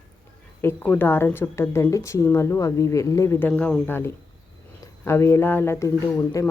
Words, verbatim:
ఎక్కువ దారం చుట్టొద్దండి, చీమలు అవి వెళ్ళే విధంగా ఉండాలి. అవి ఎలా అలా తింటూ ఉంటే